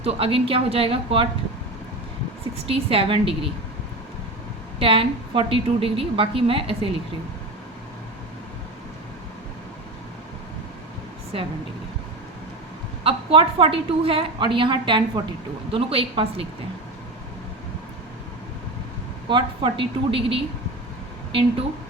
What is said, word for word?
तो अगेन क्या हो जाएगा, cot sixty seven degree, tan forty two degree, बाकी मैं ऐसे लिख रही हूँ सेवन डिग्री। अब कॉट फोर्टी टू है और यहाँ टैन फोर्टी टू है, दोनों को एक पास लिखते हैं। Cot forty two degree into